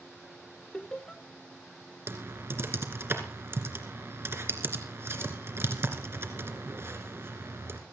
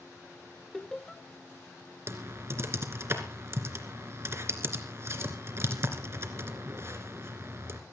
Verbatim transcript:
(no speech)